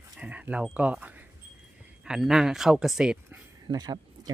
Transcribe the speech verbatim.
เราก็หันหน้าเข้าเกษตรนะครับ